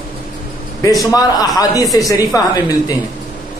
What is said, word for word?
बेशुमार अहादीस शरीफा हमें मिलते हैं।